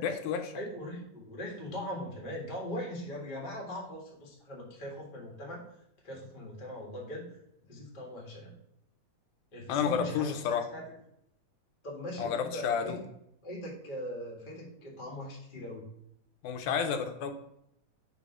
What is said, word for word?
ريحته وحشه. ايوه وريحته وريحته وطعمه كمان، طعمه وحش يا يا جماعه. طعم بص بص احنا من كفايه خوف من المجتمع، كفايه خوف من المجتمع والله بجد. الفسيخ طعمه وحش يا جماعه. انا ما الفسيخ مش جربتوش عارف الناس الصراحه. تعمل. طب أو ماشي، ما جربتش انت فايتك ادوق. فايتك آه، فايتك طعم وحش كتير قوي. ومش عايز اجربه.